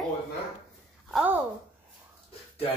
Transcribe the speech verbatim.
Oh, it's not? Oh.